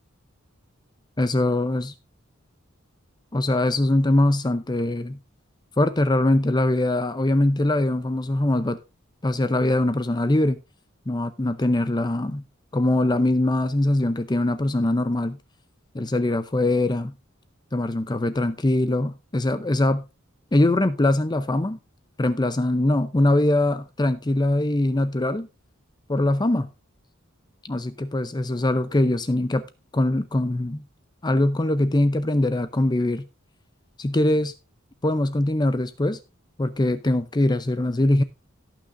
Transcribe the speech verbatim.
Eso es, o sea, eso es un tema bastante fuerte realmente. La vida, obviamente la vida de un famoso jamás va, va a ser la vida de una persona libre, no va no va a tener la, como la misma sensación que tiene una persona normal, el salir afuera, tomarse un café tranquilo. Esa, esa, ellos reemplazan la fama, reemplazan, no, una vida tranquila y natural por la fama. Así que pues eso es algo que ellos tienen que, ap- con, con, algo con lo que tienen que aprender a convivir. Si quieres, podemos continuar después porque tengo que ir a hacer unas diligencias.